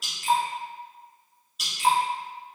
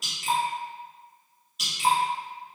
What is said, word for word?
(no speech)